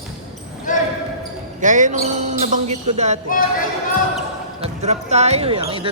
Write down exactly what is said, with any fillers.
Kaya nung nabanggit ko dati, nag-drop tayo eh. Ang